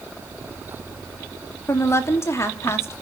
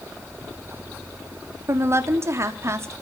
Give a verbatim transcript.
From eleven to half past